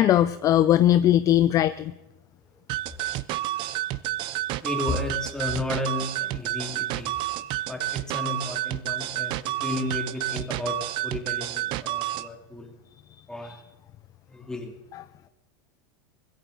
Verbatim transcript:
kind of uh, vulnerability in writing. Me too. It's uh, not an easy read, but it's an important one. Uh, it really made me think about storytelling uh, to a tool for healing.